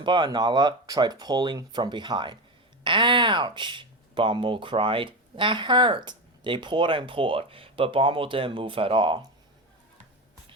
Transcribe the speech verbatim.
but Nala tried pulling from behind. Ouch! Bommo cried. That hurt! They pulled and pulled, but Bommo didn't move at all.